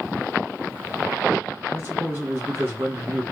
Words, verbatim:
I suppose it was because when we